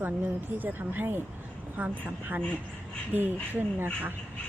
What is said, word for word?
ส่วนหนึ่งที่จะทำให้ความสัมพันธ์เนี่ยดีขึ้นนะคะ